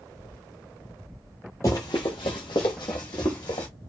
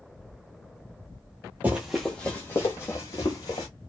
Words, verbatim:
(no speech)